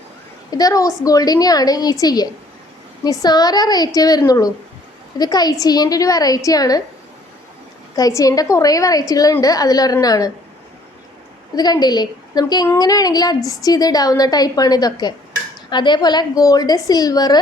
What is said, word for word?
ഇത് റോസ് ഗോൾഡിനെയാണ് ഈ ചെയിൻ. നിസ്സാര റേറ്റേ വരുന്നുള്ളൂ. ഇത് കൈച്ചെയ്യൻ്റെ ഒരു വെറൈറ്റിയാണ്. കൈച്ചെയ്യൻ്റെ കുറേ വെറൈറ്റികളുണ്ട്, അതിലൊരെണ്ണമാണ് ഇത്. കണ്ടില്ലേ, നമുക്ക് എങ്ങനെ വേണമെങ്കിലും അഡ്ജസ്റ്റ് ചെയ്ത് ഇടാവുന്ന ടൈപ്പാണ് ഇതൊക്കെ. അതേപോലെ ഗോൾഡ്, സിൽവർ,